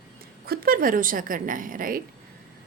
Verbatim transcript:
खुद पर भरोसा करना है, राइट।